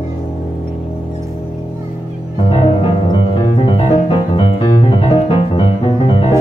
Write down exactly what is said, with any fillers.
(no speech)